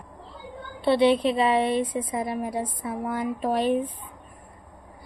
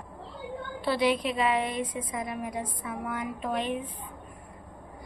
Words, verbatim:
तो देखिए गाइस, ये सारा मेरा सामान टॉयज़